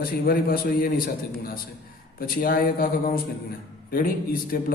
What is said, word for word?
પછી વળી પાછો એની સાથે ગુણાશે, પછી આ એક આખો કૌંસને ગુણ્યા. રેડી? ઈ સ્ટેપ